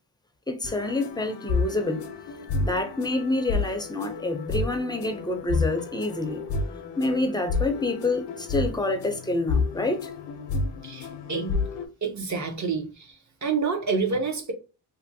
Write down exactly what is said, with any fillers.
It certainly felt usable. That made me realize not everyone may get good results easily. Maybe that's why people still call it a skill now, right? Ex- Exactly. And not everyone has